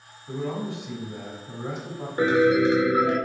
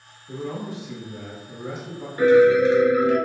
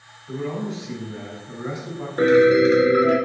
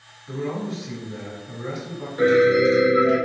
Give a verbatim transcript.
It would almost seem that the rest of the population